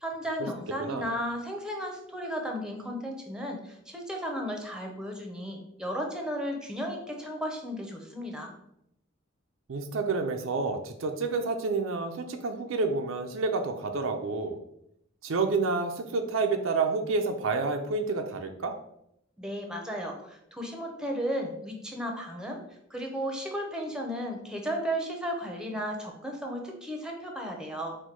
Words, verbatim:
현장 그럴 수 있겠구나. 영상이나 생생한 스토리가 담긴 컨텐츠는 실제 상황을 잘 보여주니 여러 채널을 균형 있게 참고하시는 게 좋습니다. 인스타그램에서 직접 찍은 사진이나 솔직한 후기를 보면 신뢰가 더 가더라고. 지역이나 숙소 타입에 따라 후기에서 봐야 할 포인트가 다를까? 네, 맞아요. 도시 모텔은 위치나 방음, 그리고 시골 펜션은 계절별 시설 관리나 접근성을 특히 살펴봐야 돼요.